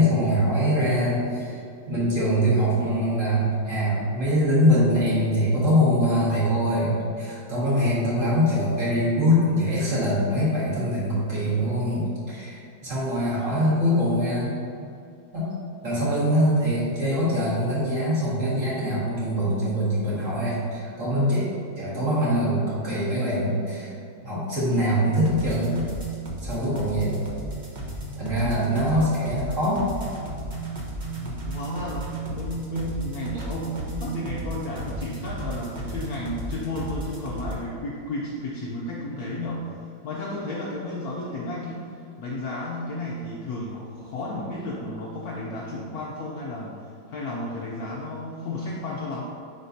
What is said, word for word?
Xong rồi hỏi ra bên trường tiểu học là à mấy lính binh em thì có tốt không à, thầy cô ơi? Tốt lắm em, tốt lắm, chữ very good, chữ excellent, mấy bạn thân thiện cực kỳ luôn. Xong rồi hỏi cuối cùng nha, đằng sau lưng á, thì em chê quá trời luôn, đánh giá xong cái đánh giá nào cũng trung bình trung bình trung bình, hỏi ra tốt lắm chị, dạ tốt lắm anh ơi, cực kỳ, mấy bạn học sinh nào cũng thích hết trơn á. Xong cuối cùng vậy, thành ra là nó sẽ khó. Wow, ngành nào bác sĩ nghe tôi đã chỉ khác là chuyên ngành chuyên môn tôi không hợp lại quy quy quy trình một cách quốc tế nhiều. Mà theo tôi thấy là cái bên giáo viên tiếng Anh ấy, đánh giá cái này thì thường nó khó để mà biết được nó có phải đánh giá chủ quan không, hay là hay là một cái đánh giá nó không được khách quan cho lắm.